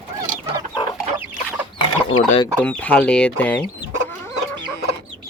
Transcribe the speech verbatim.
ওরা একদম ফালিয়ে দেয়।